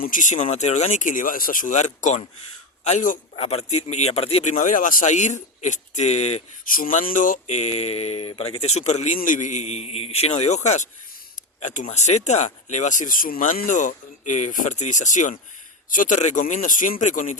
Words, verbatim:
muchísima materia orgánica y le vas a ayudar con algo, a partir, y a partir de primavera vas a ir este, sumando, eh, para que esté súper lindo y, y, y lleno de hojas, a tu maceta le vas a ir sumando eh, fertilización. Yo te recomiendo siempre con